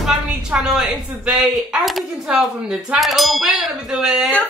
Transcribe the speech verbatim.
Family channel, and today, as you can tell from the title, we're gonna be doing the